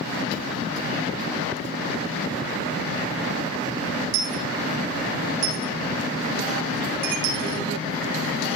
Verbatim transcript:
(no speech)